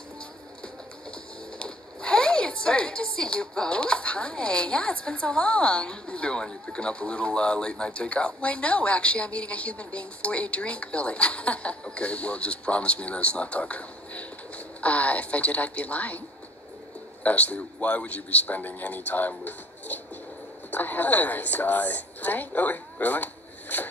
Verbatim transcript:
Hey, it's so hey. good to see you both. Hi. Yeah, it's been so long. What are you doing? You picking up a little uh, late night takeout? Why, no. Actually, I'm meeting a human being for a drink, Billy. Okay, well, just promise me that it's not Tucker. Uh, if I did, I'd be lying. Ashley, why would you be spending any time with... I have a license. Guy. Hi. Really? Really?